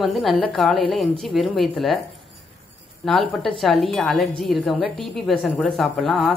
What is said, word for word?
வந்து நல்ல காலையில் எஞ்சி வெறும் வயிற்றுல நாள்பட்ட சளி அலர்ஜி இருக்கவங்க டிபி பேஷண்ட் கூட சாப்பிட்லாம்.